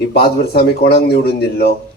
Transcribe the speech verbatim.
ही पाच वर्सां आमी कोणाक निवडून दिल्लो?